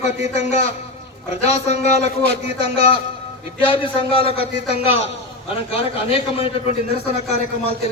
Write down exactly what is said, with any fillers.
అతీతంగా, ప్రజా సంఘాలకు అతీతంగా, విద్యార్థి సంఘాలకు అతీతంగా మనం అనేకమైనటువంటి నిరసన కార్యక్రమాలు